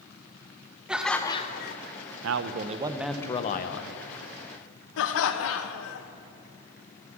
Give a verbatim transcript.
Now with only one man to rely on.